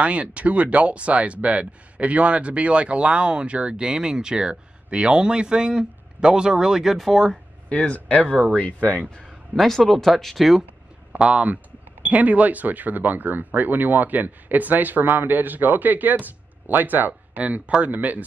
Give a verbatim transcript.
giant two adult size bed. If you want it to be like a lounge or a gaming chair. The only thing those are really good for is everything. Nice little touch too. Um, handy light switch for the bunk room right when you walk in. It's nice for mom and dad just to go, okay kids, lights out. And pardon the mittens.